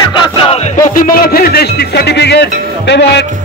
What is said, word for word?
Paschimbanga face certificate এবং